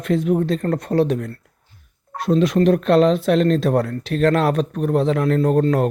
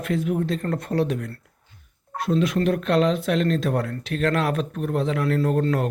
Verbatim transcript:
Facebook দেখে আমরা follow দেবেন। সুন্দর সুন্দর কালার চাইলে নিতে পারেন। ঠিকানা আপাতপুকুর বাজার, রানীনগর, নওগাঁ।